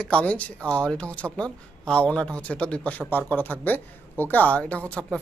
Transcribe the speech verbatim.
কামিজ, আর এটা হচ্ছে আপনার ওনাটা হচ্ছে এটা দুই পাশে পার করা থাকবে। ওকে, আর এটা হচ্ছে আপনার